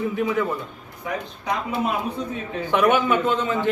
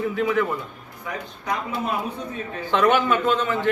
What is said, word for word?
हिंदीमध्ये बोला साहेब. स्टाफला माणूसच येते. सर्वात महत्वाचं म्हणजे